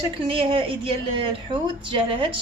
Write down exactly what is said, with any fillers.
الشكل النهائي ديال الحوت جا على هذا